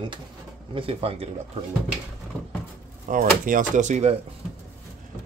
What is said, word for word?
Let me see if I can get it up here a little bit. All right, can y'all still see that?